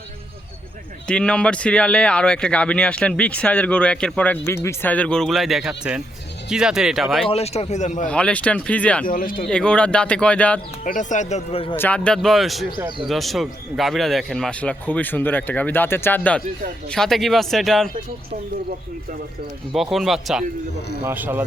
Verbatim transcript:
তিন নম্বর সিরিয়ালে আরও একটা গাভী নিয়ে আসলেন, বিগ সাইজের গরু, একের পর এক বিগ বিগ সাইজের গরুগুলাই দেখাচ্ছেন। কি জাতের এটা ভাই? হলস্টাইন ফ্রিজিয়ান ভাই। Holstein Friesian. এই গরুটার দাঁতে কয় দাঁত? এটা চার দাঁত বয়স ভাই। চার দাঁত বয়স। দর্শক গাভীটা দেখেন মাশাআল্লাহ খুবই সুন্দর একটা গাভী, দাঁতে চার দাঁত। সাথে কি বাচ্চা এটার? খুব সুন্দর বকন বাচ্চা ভাই। বকন বাচ্চা মাশাআল্লাহ।